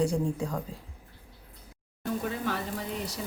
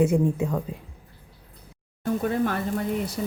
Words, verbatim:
ভেজে নিতে হবে। এরকম করে মাঝে মাঝে এসে